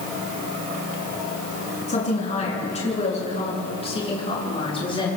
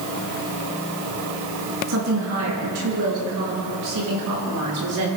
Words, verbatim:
Something higher, two wills seeking compromise, resentment.